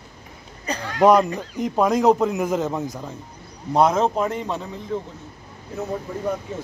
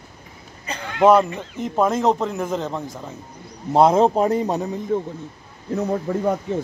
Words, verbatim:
बार ई पानी का ऊपर ही नजर है बाकी सारा मारो पानी मानो मिल रहे हो इन्हों बड़ी बात क्यों